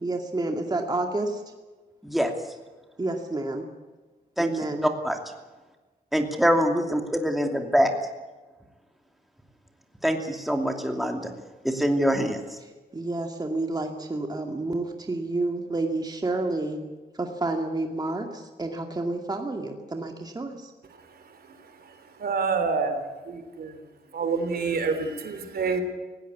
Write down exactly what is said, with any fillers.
Yes, ma'am. Is that August? Yes. Yes, ma'am. Thank you so much. And Carol, we can put it in the back. Thank you so much, Yolanda. It's in your hands. Yes, and we'd like to um, move to you, Lady Shirley, for final remarks. And how can we follow you? The mic is yours. Uh, you can follow me every Tuesday